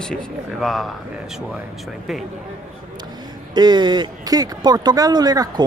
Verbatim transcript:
Sì, sì, aveva eh, i suoi, i suoi impegni. E che Portogallo le racconta?